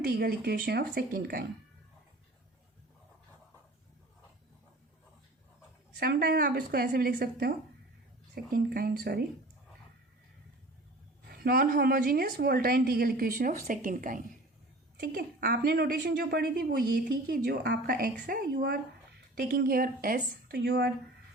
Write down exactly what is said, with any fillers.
integral equation of second kind. Sometime आप इसको ऐसे भी लिख सकते हो, second kind sorry non homogeneous वोल्टा integral equation of second kind. ठीक है, आपने नोटेशन जो पढ़ी थी वो ये थी कि जो आपका एक्स है, you are taking hair S, तो यू आर